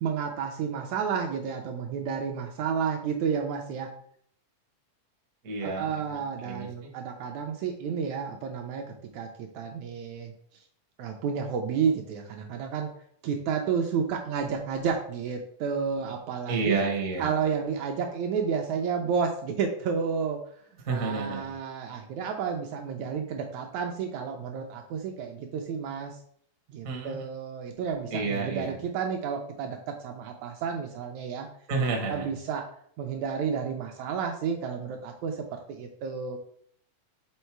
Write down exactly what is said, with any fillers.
mengatasi masalah gitu ya atau menghindari masalah gitu ya, Mas, ya. Iya, Heeh, ini dan sih. kadang-kadang sih ini ya, apa namanya, ketika kita nih, eee, punya hobi gitu ya, kadang-kadang kan kita tuh suka ngajak-ngajak gitu, apalagi Iya iya. kalau yang diajak ini biasanya bos gitu. Nah, akhirnya apa, bisa menjalin kedekatan sih kalau menurut aku sih kayak gitu sih, Mas, gitu. Mhm, Itu yang bisa iya menghindari iya. kita nih kalau kita dekat sama atasan misalnya ya, kita bisa menghindari dari masalah sih kalau menurut aku seperti itu.